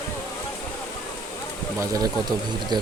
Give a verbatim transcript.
বাজারে কত ভিড়